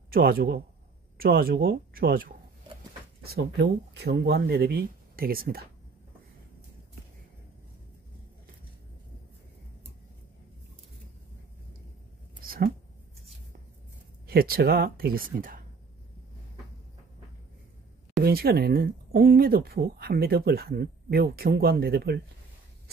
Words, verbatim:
쪼아주고 쪼아주고 쪼아주고 그래서 매우 견고한 매듭이 되겠습니다. 그래서 해체가 되겠습니다. 이번 시간에는 옥매듭 후 한 매듭을 한 매우 견고한 매듭을